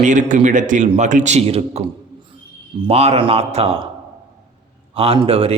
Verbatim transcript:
இருக்கும் இடத்தில் மகிழ்ச்சி இருக்கும். மாரநாதா, ஆண்டவரே